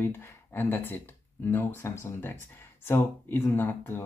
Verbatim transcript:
it, and that's it. No Samsung DeX. So it's not uh,